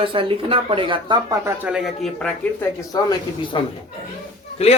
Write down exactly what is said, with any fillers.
ऐसा लिखना पड़ेगा, तब पता चलेगा कि ये प्राकृत है कि सम है कि विषम है। क्लियर।